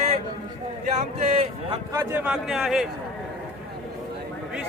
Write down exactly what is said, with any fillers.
जे आमचे हक्काचे मागणी आहे